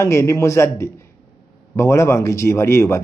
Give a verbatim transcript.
Nange ndi muzadde bawala bange gye bali eyo